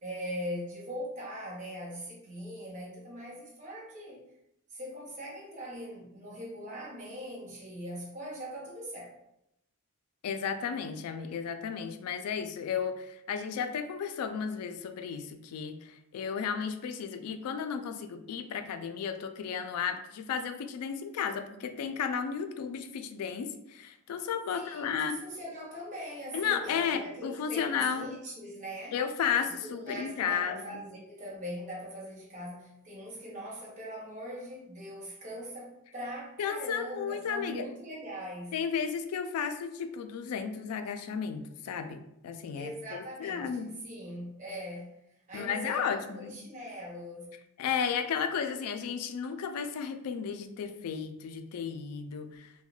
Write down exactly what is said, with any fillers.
eh, de voltar, né, à disciplina e tudo mais. E fora que você consegue entrar ali no regularmente, as coisas, já tá tudo certo. Exatamente, amiga, exatamente. Mas é isso. Eu, a gente até conversou algumas vezes sobre isso, que eu realmente preciso. E quando eu não consigo ir para academia, eu tô criando o hábito de fazer o fit dance em casa, porque tem canal no YouTube de fit dance. Então só bota Sim, e o lá. funcional também, assim, Não, tem é, o aqueles funcional exercícios, né, eu faço e tudo super em mais que dá para casa. fazer também, dá para fazer de casa. Tem uns que, nossa, pelo amor de Deus, cansa pra Cansa caramba, muito, são amiga. muito legais. Tem vezes que eu faço tipo duzentos agachamentos, sabe? Assim, é Exatamente, pesado, sim, é. Aí mas é você com ótimo. polichinelos. É, e aquela coisa assim, a gente nunca vai se arrepender de ter feito, de ter ido.